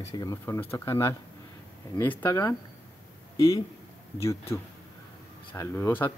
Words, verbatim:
Síguenos por nuestro canal en Instagram y YouTube. Saludos a todos.